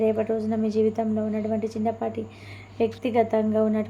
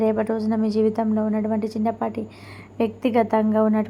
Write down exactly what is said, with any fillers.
రేపటి రోజున మీ జీవితంలో ఉన్నటువంటి చిన్నపాటి వ్యక్తిగతంగా ఉన్న